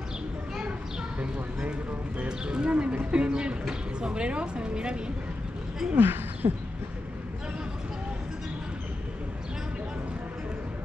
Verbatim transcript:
Tengo negro, verde. Mírame, mírame, el sombrero se me mira bien.